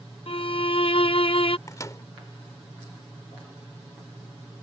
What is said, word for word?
(no speech)